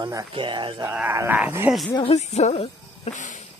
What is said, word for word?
Una casa a la de